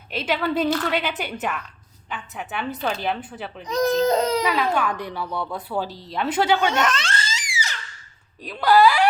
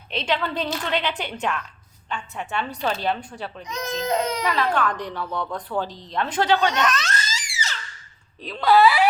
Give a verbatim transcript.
এইটা এখন ভেঙে চলে গেছে, যা। আচ্ছা আচ্ছা আমি সরি, আমি সোজা করে দিচ্ছি। না না কাঁদে না বাবা, সরি, আমি সোজা করে দিচ্ছি।